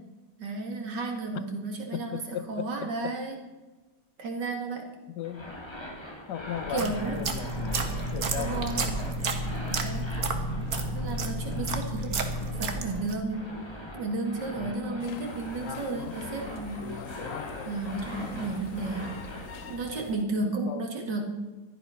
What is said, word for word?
Đấy nên là hai người bảo thủ nói chuyện với nhau nó sẽ khó đấy, thành ra như vậy. Ừ. Học nhau kiểu là nói chuyện với sếp thì phải phải lương phải lương trước rồi, nhưng mà mình biết mình lương trước rồi với sếp để nói chuyện bình thường cũng nói chuyện được.